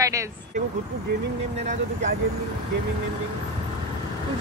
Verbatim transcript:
देखो खुद को गेमिंग नेम देना है तो तू क्या गेमिंग गेमिंग नेम देंगे?